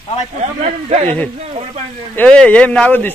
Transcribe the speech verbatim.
ए ఏం నాకు